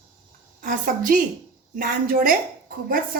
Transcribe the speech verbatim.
આ સબ્જી નાન જોડે ખૂબ જ